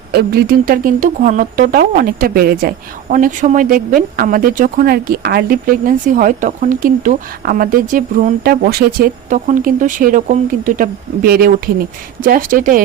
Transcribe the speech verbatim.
ব্লিডিংটার কিন্তু ঘনত্বটাও অনেকটা বেড়ে যায়। অনেক সময় দেখবেন আমাদের যখন আর কি আর্লি প্রেগন্যান্সি হয় তখন কিন্তু আমাদের যে ভ্রূণটা বসেছে তখন কিন্তু সেরকম কিন্তু এটা বেড়ে ওঠেনি, জাস্ট এটা